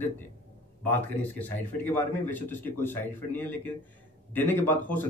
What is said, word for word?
देते हैं। बात करें इसके साइड इफेक्ट के बारे में, वैसे तो इसके कोई साइड इफेक्ट नहीं है, लेकिन देने के बाद हो सकता